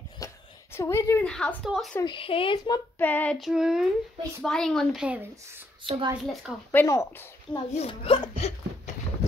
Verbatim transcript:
So we're doing house tour. So here's my bedroom. We're spying on the parents. So guys, let's go. We're not. No, you are.